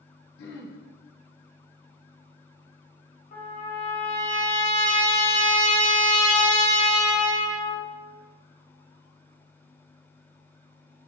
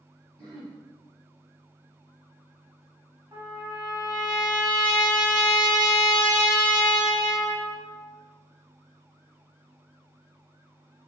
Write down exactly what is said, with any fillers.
(no speech)